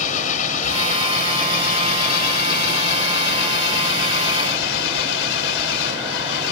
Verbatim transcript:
(no speech)